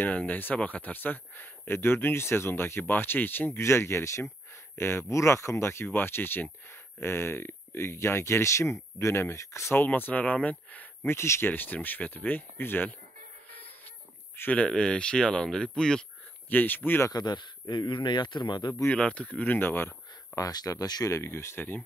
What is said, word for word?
genelinde hesaba katarsak e, dördüncü sezondaki bahçe için güzel gelişim. E, bu rakımdaki bir bahçe için e, yani gelişim dönemi kısa olmasına rağmen müthiş geliştirmiş Fethi Bey. Güzel. Şöyle e, şey alalım dedik. Bu yıl bu yıla kadar e, ürüne yatırmadı. Bu yıl artık ürün de var ağaçlarda. Şöyle bir göstereyim.